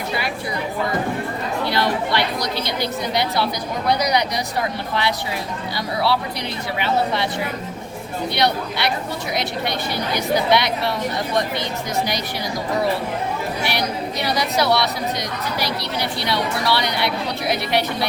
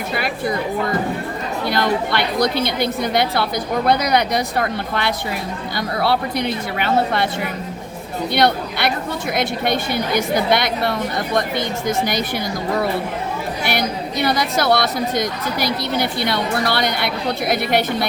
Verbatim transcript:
Tractor, or you know, like looking at things in a vet's office, or whether that does start in the classroom, um, or opportunities around the classroom. You know, agriculture education is the backbone of what feeds this nation and the world. And, you know, that's so awesome to, to think, even if, you know, we're not in agriculture education